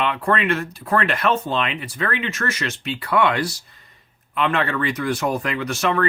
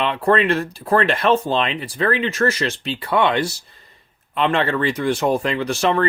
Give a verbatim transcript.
Uh, according to the, according to Healthline, it's very nutritious because, I'm not going to read through this whole thing, but the summary